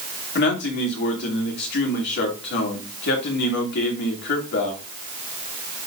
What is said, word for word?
Pronouncing these words in an extremely sharp tone, Captain Nemo gave me a curt bow.